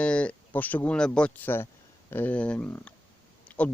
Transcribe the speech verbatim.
poszczególne bodźce